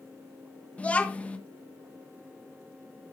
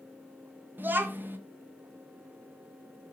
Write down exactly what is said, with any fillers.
Yes.